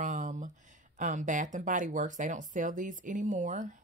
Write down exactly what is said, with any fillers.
from um, Bath and Body Works. They don't sell these anymore.